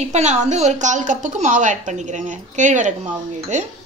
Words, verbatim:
இப்போ நான் வந்து ஒரு கால் கப்புக்கு மாவு ஆட் பண்ணிக்கிறேங்க. கேழ்வரகு மாவுங்க இது.